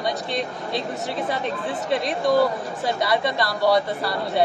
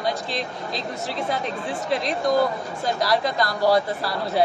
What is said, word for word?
समझ के एक दूसरे के साथ एग्जिस्ट करें तो सरकार का काम बहुत आसान हो जाए।